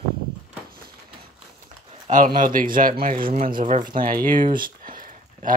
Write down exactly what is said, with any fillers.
I don't know the exact measurements of everything I used.